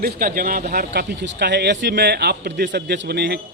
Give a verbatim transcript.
कांग्रेस का जनाधार काफी खिसका है। ऐसे में आप प्रदेश अध्यक्ष बने हैं,